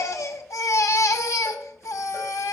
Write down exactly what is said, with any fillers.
(no speech)